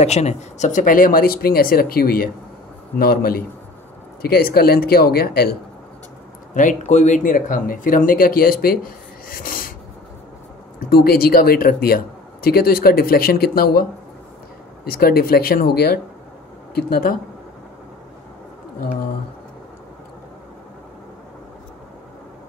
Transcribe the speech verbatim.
Section है। सबसे पहले हमारी स्प्रिंग ऐसे रखी हुई है नॉर्मली, ठीक है, इसका लेंथ क्या हो गया एल, राइट, कोई वेट नहीं रखा हमने। फिर हमने क्या किया, इस पर टू के जी का वेट रख दिया, ठीक है। तो इसका डिफ्लेक्शन कितना हुआ, इसका डिफ्लेक्शन हो गया कितना था, आ,